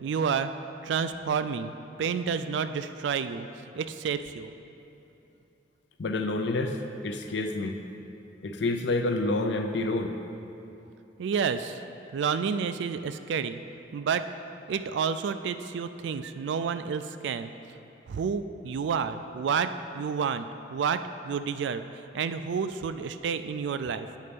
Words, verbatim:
You are transforming. Pain does not destroy you, it shapes you. But the loneliness, it scares me. It feels like a long empty road. Yes, loneliness is scary, but it also teaches you things no one else can. Who you are, what you want, what you deserve, and who should stay in your life.